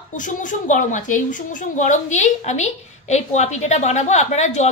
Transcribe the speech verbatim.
উষুম উষুম গরম আছে, এই উষুম উষুম গরম দিয়েই আমি এই পোয়া পিঠেটা বানাবো। আপনারা জল